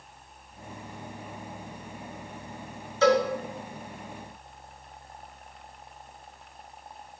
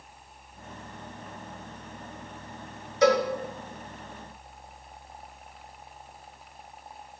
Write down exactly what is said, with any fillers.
(no speech)